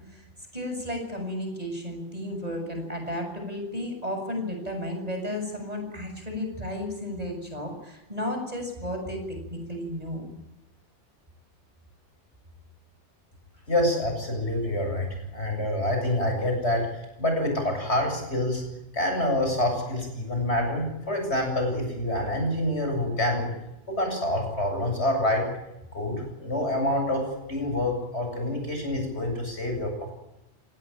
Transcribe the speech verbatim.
Skills like communication, teamwork, and adaptability often determine whether someone actually thrives in their job, not just what they technically know. Yes, absolutely, you're right. And uh, I think I get that. But without hard skills, can uh, soft skills even matter? For example, if you are an engineer who can who can solve problems or write code, no amount of teamwork or communication is going to save your work.